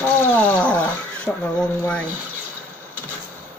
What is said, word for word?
Oh, shot the wrong way.